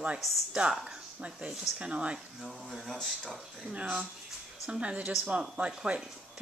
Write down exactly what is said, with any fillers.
like stuck, like they just kind of like... No, they're not stuck. They no, just... sometimes they just won't like quite